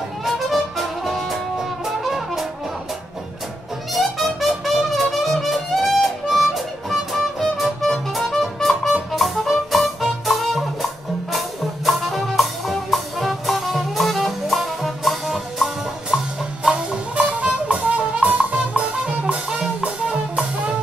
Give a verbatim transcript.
(no speech)